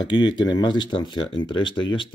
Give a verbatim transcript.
Aquí tienen más distancia entre este y este.